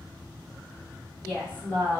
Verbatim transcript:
Yes, love.